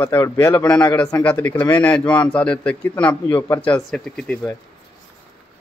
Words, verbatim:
पता है बेल बनाना अगर संगत लिखल में ना जवान सादे तो कितना यो पर्चा सेट किती पे